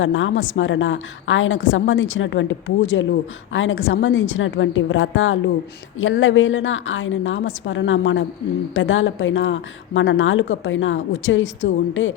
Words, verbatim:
నామస్మరణ, ఆయనకు సంబంధించినటువంటి పూజలు, ఆయనకు సంబంధించినటువంటి వ్రతాలు, ఎల్లవేళన ఆయన నామస్మరణ మన పెదాలపైన మన నాలుక పైన ఉచ్చరిస్తూ ఉంటే